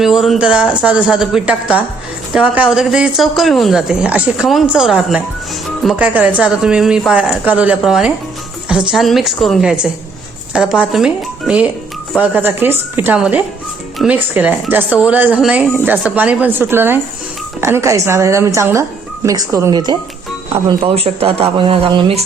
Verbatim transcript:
वरून त्याला साधं साधं पीठ टाकता तेव्हा काय होतं की त्याची चव कमी होऊन जाते, अशी खमंग चव राहत नाही. मग काय करायचं, आता तुम्ही मी पा कालवल्याप्रमाणे असं छान मिक्स करून घ्यायचं आहे. आता पहा तुम्ही, मी पालकाचा किस पिठामध्ये मिक्स केला आहे. जास्त ओला झालं नाही, जास्त पाणी पण सुटलं नाही आणि काहीच नाही. आता मी चांगलं मिक्स करून घेते. आपण पाहू शकता, आता आपण चांगलं मिक्स